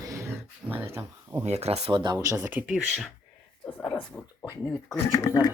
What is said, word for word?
У мене там, о, якраз вода вже закипівша. То зараз буду, ой, не відключу, зараз